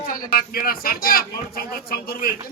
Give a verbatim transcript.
तेरह साढ़े तेरह पाँच चौदह चौदह